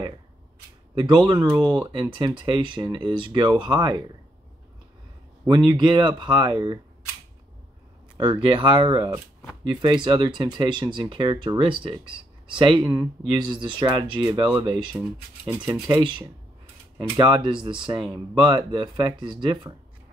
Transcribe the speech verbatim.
The golden rule in temptation is go higher. When you get up higher, or get higher up, you face other temptations and characteristics. Satan uses the strategy of elevation and temptation, and God does the same, but the effect is different.